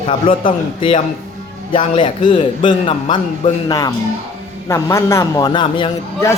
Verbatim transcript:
ขับรถต้องเตรียมอย่างแรกคือเบิ่งน้ำมันเบิ่งน้ำน้ำมันน้ำหม้อน้ำยังอย่า